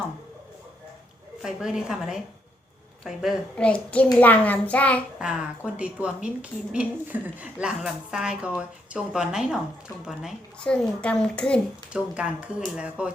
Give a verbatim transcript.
ไฟเบอร์นี่ทำอะไรไฟเบอร์ไปกินหลังลำไส้อ่าคนตีตัวมิ้นคีมิ้นหลังลำไส้ก็ช่วงตอนไหนหรอช่วงตอนไหนช่วงกลางคืนช่วงกลางคืนแล้วก็